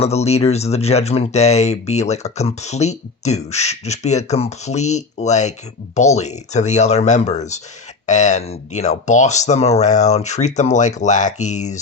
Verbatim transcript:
of the leaders of the Judgment Day be like a complete douche, just be a complete like bully to the other members and, you know, boss them around, treat them like lackeys,